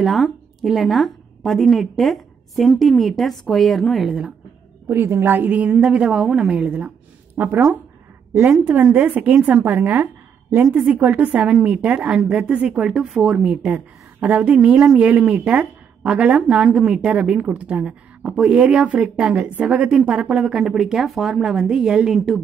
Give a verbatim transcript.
இல்லைன்னா பதினெட்டு சென்டிமீட்டர் ஸ்கொயர்னு எழுதலாம். புரியுதுங்களா? இது இந்த விதமாகவும் நம்ம எழுதலாம். அப்புறம் லென்த் வந்து செகண்ட் சம் பாருங்கள். Length is equal to seven metre and breadth is equal to four metre. அதாவது நீளம் ஏழு மீட்டர், அகலம் நான்கு மீட்டர் அப்படின்னு கொடுத்துட்டாங்க. அப்போது ஏரியா ஆஃப் ரெக்டாங்கிள், செவ்வகத்தின் பரப்பளவு கண்டுபிடிக்க ஃபார்முலா வந்து எல் இன்டூ